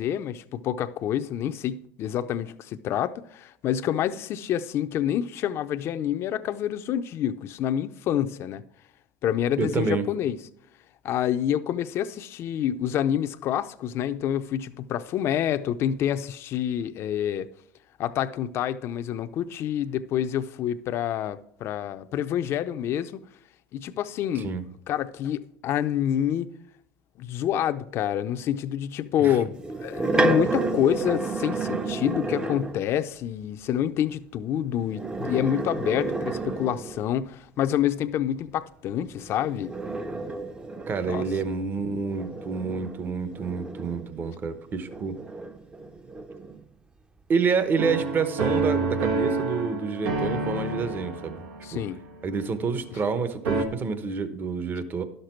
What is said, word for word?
mas, tipo, pouca coisa, nem sei exatamente do que se trata. Mas o que eu mais assisti, assim, que eu nem chamava de anime, era Cavaleiro do Zodíaco. Isso na minha infância, né? Pra mim era Eu desenho também. japonês. Aí eu comecei a assistir os animes clássicos, né? Então eu fui, tipo, pra Fullmetal, tentei assistir é, Attack on Titan, mas eu não curti. Depois eu fui pra, pra, pra Evangelion mesmo. E, tipo assim, Sim. cara, que anime zoado, cara, no sentido de, tipo, é muita coisa sem sentido que acontece, e você não entende tudo, e, e é muito aberto para especulação, mas ao mesmo tempo é muito impactante, sabe? Cara, ele é Nossa. muito, muito, muito, muito, muito bom, cara. Porque, tipo, ele é, ele é a expressão da, da cabeça do, do diretor em forma de desenho, sabe? Tipo, Sim. aqueles são todos os traumas, são todos os pensamentos do, dire- do diretor.